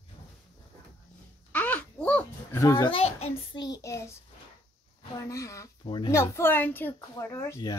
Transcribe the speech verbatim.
Ah, whoa. Scarlet and Fleet is four and a half. Four and a half. No, four and two quarters. Yeah.